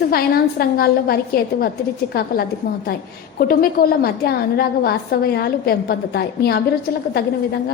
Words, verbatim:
Finance రంగాల్లో వారికి అయితే ఒత్తిడి చికాకులు అధికమవుతాయి. కుటుంబీకుల మధ్య అనురాగ వాస్తవ్యాలు పెంపొందుతాయి. మీ అభిరుచులకు తగిన విధంగా